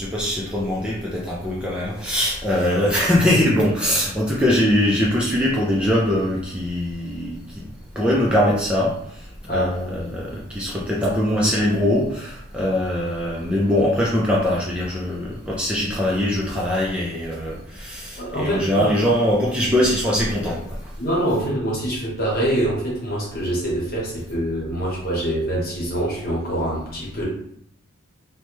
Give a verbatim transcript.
Je sais pas si c'est trop demandé, peut-être un peu quand même. Euh, mais bon, en tout cas, j'ai, j'ai postulé pour des jobs qui, qui pourraient me permettre ça, euh, qui seraient peut-être un peu moins cérébraux. Euh, mais bon, après, je me plains pas. Je veux dire, je, quand il s'agit de travailler, je travaille et, euh, et en général, les gens pour qui je bosse, ils sont assez contents. Non, non, en fait, moi aussi, je fais pareil. En fait, moi, ce que j'essaie de faire, c'est que moi, je crois, j'ai vingt-six ans, je suis encore un petit peu